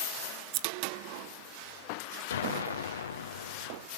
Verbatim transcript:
(no speech)